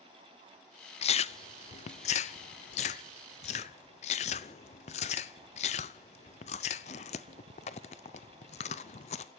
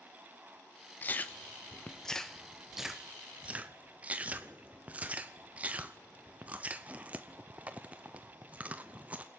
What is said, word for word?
(no speech)